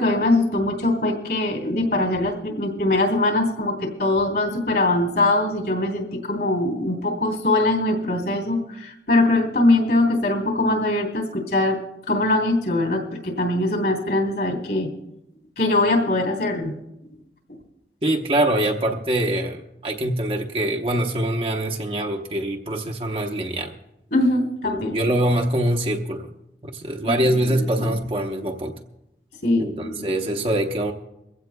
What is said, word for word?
que hoy me asustó mucho fue que di, para hacer las pri- mis primeras semanas como que todos van súper avanzados y yo me sentí como un poco sola en mi proceso, pero creo que también tengo que estar un poco más abierta a escuchar cómo lo han hecho, ¿verdad? Porque también eso me da esperanza saber que, que yo voy a poder hacerlo. Sí, claro, y aparte eh, hay que entender que, bueno, según me han enseñado, que el proceso no es lineal. Ujú, Yo lo también. veo más como un círculo. Entonces, varias veces pasamos por el mismo punto. Sí. Entonces, eso de que